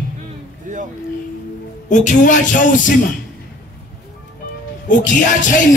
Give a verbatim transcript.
Ukiuacha uzima, ukiacha